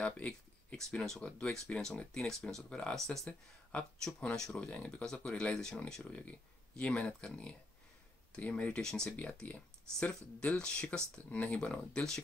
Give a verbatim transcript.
आप एक एक्सपीरियंस होगा, दो एक्सपीरियंस होंगे, तीन एक्सपीरियंस होगा, फिर आस्ते आस्ते आप चुप होना शुरू हो जाएंगे बिकॉज आपको रियलाइजेशन होनी शुरू हो जाएगी ये मेहनत करनी है। तो ये मेडिटेशन से भी आती है। सिर्फ दिल शिकस्त नहीं बनो, दिल